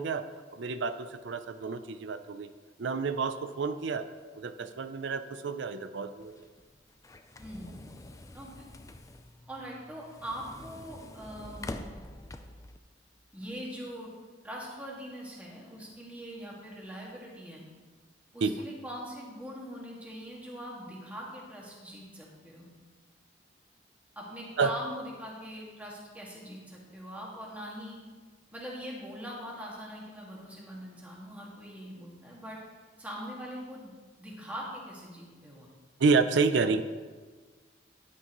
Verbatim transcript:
गया और मेरी बातों से थोड़ा-सा दोनों चीज़ें बात हो गई। ना हमने बॉस को फ़ोन किया, उधर कस्टमर भी मेरा खुश हो गया, इधर बॉस भी हो गया। हुँ, ओके, ऑलराइट। तो आपको अ, ये जो ट्रस्टवर्दीनेस है उसके लिए या फिर रिलायबिलिटी है, जी। उसके लिए कौन-से गुण होने चाहिए जो आप दिखा के ट्रस्ट जीत सकते हो? अपने अ, काम को दिखा के ट्रस्ट कैसे जीत सकते हो आप? और ना ही मतलब ये बोलना बहुत आसान है कि मैं भरोसेमंद इंसान हूँ, हर कोई यही बोलता है, बट सामने वाले को दिखा के कैसे जीतते हो आप? जी, आप सही कह रही हैं।